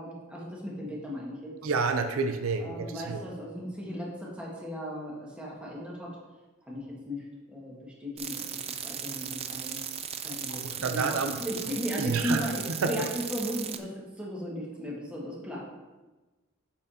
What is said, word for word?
Okay, also das mit dem Wetter meine ich jetzt. Ja, natürlich, ne, um Äh, du Gottes weißt, Willen. dass es sich in letzter Zeit sehr sehr verändert hat. Kann ich jetzt nicht, äh, bestätigen, ob das jetzt weiterhin der Fall sein wird. Da da Aber da mit diverse Klimaexperten vermuten, dass jetzt sowieso nichts mehr besonders bleibt.